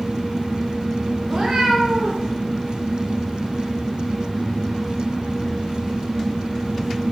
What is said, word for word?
(no speech)